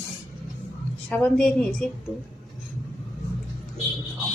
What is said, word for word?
সাবান দিয়ে নিয়েছি একটু।